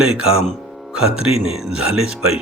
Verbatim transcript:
ते काम खात्रीने झालेच पाहिजे.